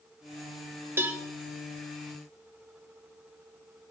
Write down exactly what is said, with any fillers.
(no speech)